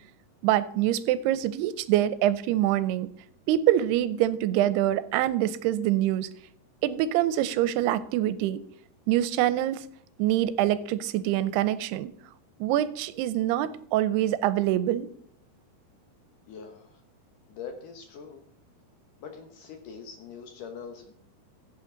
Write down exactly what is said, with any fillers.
But newspapers reach there every morning. People read them together and discuss the news. It becomes a social activity. News channels need electricity and connection, which is not always available. Yeah, that is true. But in cities, news channels